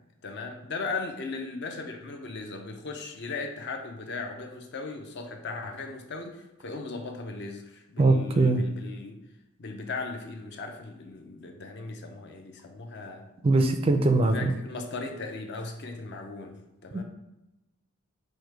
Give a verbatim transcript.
تمام. ده بقى اللي الباشا بيعمله بالليزر، بيخش يلاقي التحدث بتاعه غير مستوي والسطح بتاعها غير مستوي، فيقوم مظبطها بالليزر اوكي. بال... بال... بال... بالبتاع اللي في ايده، مش عارف ال- ال- الدهانين بيسموها ايه، بيسموها بسكينة مش المعجون. فاكر، المسطرين تقريبا او سكينة المعجون. تمام.